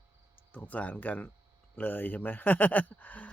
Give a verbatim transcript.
สงสารกันเลยใช่ไหม